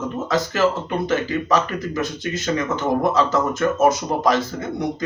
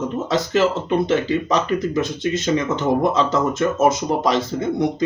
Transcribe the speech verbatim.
আজকে অত্যন্ত একটি প্রাকৃতিক ভেষজ চিকিৎসা নিয়ে কথা বলবো, আর তা হচ্ছে অর্শ বা পাইলস থেকে মুক্তি।